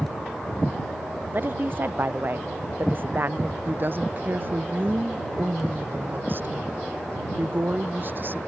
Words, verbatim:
Let it be said, by the way, that this abandoned Who doesn't care for you or me the most. The boy used to sit